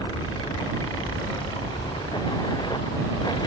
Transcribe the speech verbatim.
(no speech)